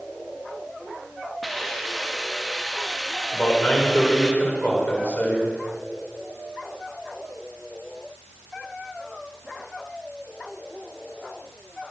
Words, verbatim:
About nine thirty, ten o'clock, I will tell you.